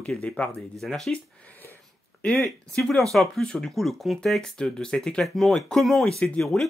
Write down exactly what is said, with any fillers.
le départ des, des anarchistes. Et si vous voulez en savoir plus sur du coup le contexte de cet éclatement et comment il s'est déroulé,